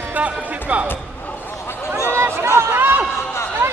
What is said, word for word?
Start, keep up.